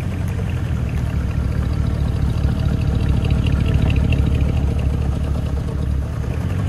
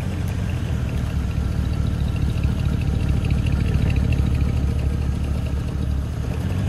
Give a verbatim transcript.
(no speech)